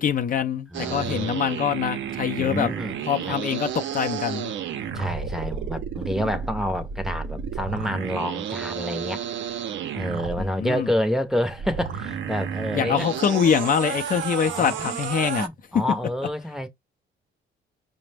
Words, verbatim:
กินเหมือนกัน แต่ก็เห็นน้ำมันก็นะ ใช้เยอะแบบพอทำเองก็ตกใจเหมือนกัน ใช่ใช่แบบบางทีก็แบบต้องเอาแบบกระดาษแบบซับน้ำมันรองจานอะไรเงี้ยเออมันเอาเยอะเกินเยอะเกินแบบเอออยากเอาเข้าเครื่องเหวี่ยงมากเลยไอ้เครื่องที่ไว้สลัดผักให้แห้งอ่ะอ๋อเออใช่